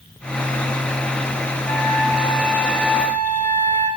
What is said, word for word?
(no speech)